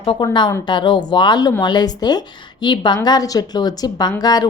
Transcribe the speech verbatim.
తప్పకుండా ఉంటారో వాళ్ళు మొలైస్తే ఈ బంగారు చెట్లు వచ్చి బంగారు